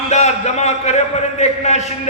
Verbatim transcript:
आमदार जमा करेपर्यंत एकनाथ शिंदे